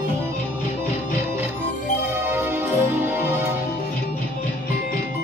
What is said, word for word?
(no speech)